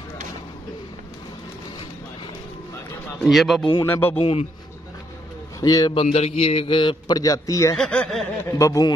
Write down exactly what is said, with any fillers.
ये बबून है, बबून। ये बंदर की एक प्रजाति है बबून।